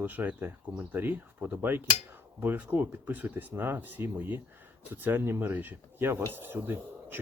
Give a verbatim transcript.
Залишайте коментарі, вподобайки. Обов'язково підписуйтесь на всі мої соціальні мережі. Я вас всюди чекаю.